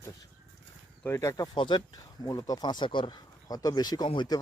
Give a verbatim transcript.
তো এটা একটা ফজেট, মূলত পাঁচ একর, হয়তো বেশি কম হইতে